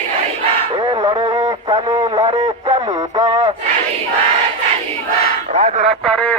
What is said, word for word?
ए लड़े चली लड़े चली राज रस्ता रे